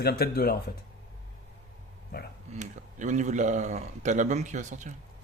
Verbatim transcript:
vient peut-être de là en fait. Voilà. Et au niveau de la... T'as l'album qui va sortir ?